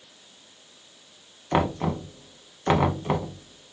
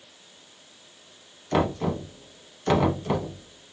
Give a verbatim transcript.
(no speech)